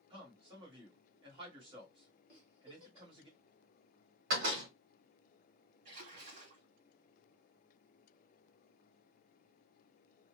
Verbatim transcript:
Come, some of you, and hide yourselves. And if it comes again...